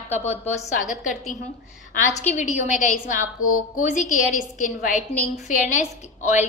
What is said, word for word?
आपका बहुत बहुत स्वागत करती हूँ। आज की वीडियो में गाइस मैं आपको Cozi care skin whitening fairness oil